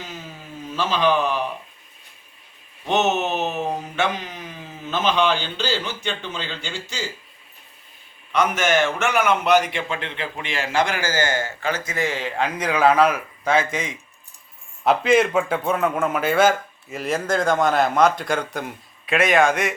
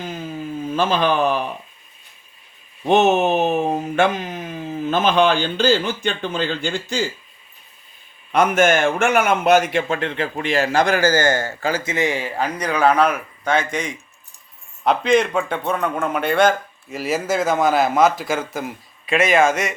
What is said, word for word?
நமஹ ஓம் டம் நமஹ என்று நூற்றி எட்டு முறைகள் ஜெபித்து அந்த உடல்நலம் பாதிக்கப்பட்டிருக்கக்கூடிய நபருடைய கழுத்திலே அணிந்தீர்களானால் தாயத்தை அப்பேற்பட்ட பூரண குணமடைவர். இதில் எந்த விதமான மாற்று கருத்தும் கிடையாது.